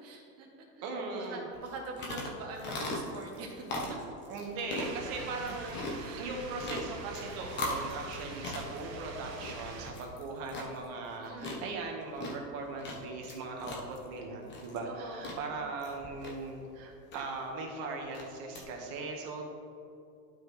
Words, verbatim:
Baka Mm. baka daw pinapabaan mo yung score niya. Hindi, kasi parang yung proseso kasi doktor actually sa buong production, sa pagkuha ng mga, ayan, yung mga performance-based, mga output nila, diba? Parang ah, may variances kasi. So,